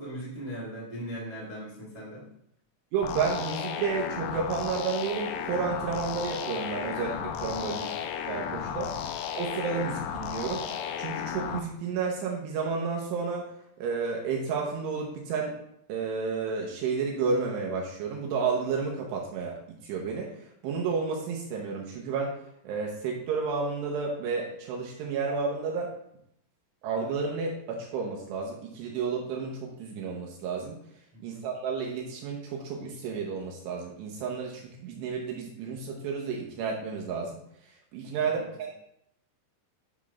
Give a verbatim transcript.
Müzik dinleyenlerden, dinleyenlerden misin sen de? Yok, ben müzikte çok yapanlardan değilim. Kor antrenmanları yapıyorum ben, özellikle kor koşuda. O sırada müzik dinliyorum. Çünkü çok müzik dinlersem bir zamandan sonra e, etrafımda olup biten e, şeyleri görmemeye başlıyorum. Bu da algılarımı kapatmaya itiyor beni. Bunun da olmasını istemiyorum. Çünkü ben e, sektör bağımında da ve çalıştığım yer bağımında da algılarımın hep açık olması lazım. İkili diyaloglarımın çok düzgün olması lazım. İnsanlarla iletişimin çok çok üst seviyede olması lazım. İnsanları, çünkü biz nevirde biz ürün satıyoruz ve ikna etmemiz lazım. Bu ikna ederken